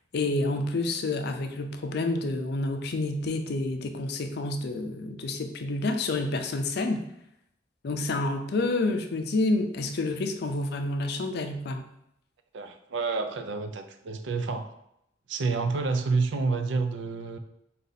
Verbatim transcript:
Et en plus, heu, avec le problème de on n'a aucune idée des des conséquences de de ces pilules-là sur une personne saine. Donc c'est un peu je me dis: «Est-ce que le risque en vaut vraiment la chandelle, quoi?» Clair. Ouais, après tu as tu as tout l'aspect enfin, c'est un peu la solution, on va dire, de